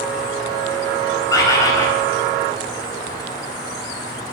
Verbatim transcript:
(no speech)